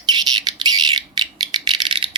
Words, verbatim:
(no speech)